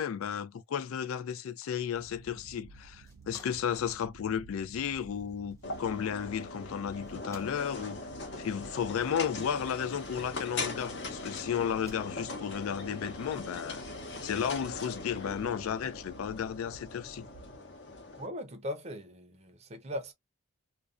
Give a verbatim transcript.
même, ben, pourquoi je vais regarder cette série à cette heure-ci? Est-ce que ça, ça sera pour le plaisir ou combler un vide comme on a dit tout à l'heure ou... Il faut vraiment voir la raison pour laquelle on regarde. Parce que si on la regarde juste pour regarder bêtement, ben, c'est là où il faut se dire, ben non, j'arrête, je vais pas regarder à cette heure-ci. Ouais, ouais, tout à fait. C'est clair.